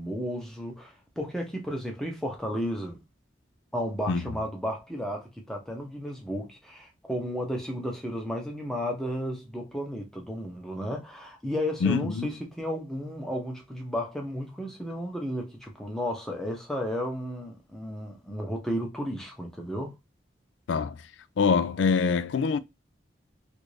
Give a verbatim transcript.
famoso, porque aqui, por exemplo, em Fortaleza, há um bar Hum. chamado Bar Pirata, que está até no Guinness Book, como uma das segundas-feiras mais animadas do planeta, do mundo, né? E aí, assim, eu não sei Uhum. se tem algum, algum tipo de bar que é muito conhecido em Londrina, que tipo, nossa, essa é um, um, um roteiro turístico, entendeu? Tá. Ó, é, como